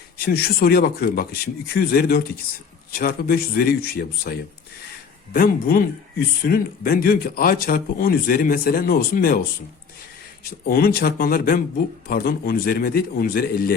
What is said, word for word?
Şimdi şu soruya bakıyorum bakın. Şimdi iki üzeri dört x çarpı beş üzeri üç y bu sayı. Ben bunun üssünün ben diyorum ki a çarpı on üzeri mesela ne olsun m olsun. İşte onun çarpanları ben bu pardon on üzeri m değil on üzeri elli.